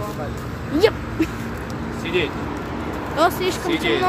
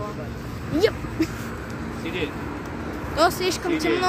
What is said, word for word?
Yep. Сидеть. О, слишком Сидеть. темно.